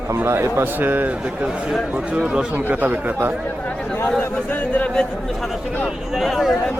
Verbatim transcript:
আমরা এ পাশে দেখতে পাচ্ছি প্রচুর রসুন ক্রেতা বিক্রেতা।